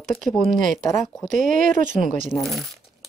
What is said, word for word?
어떻게 보느냐에 따라 그대로 주는 거지 나는.